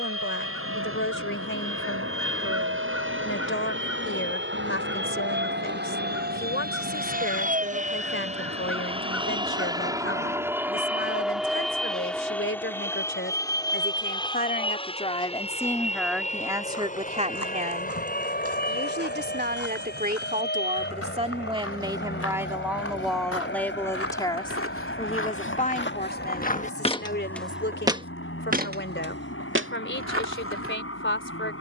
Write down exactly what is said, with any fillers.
In black, with a rosary hanging from a girdle, and a dark beard half concealing the face. If you want to see spirits, we will play phantom for you and convince you of my power. With a smile of intense relief, she waved her handkerchief as he came clattering up the drive, and seeing her, he answered with hat in hand. He usually dismounted at the great hall door, but a sudden wind made him ride along the wall that lay below the terrace, for he was a fine horseman, and Missus Snowdon was looking from her window. From each issued the faint phosphoric